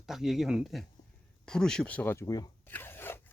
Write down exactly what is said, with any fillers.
딱 얘기하는데 버릇이 없어가지고요.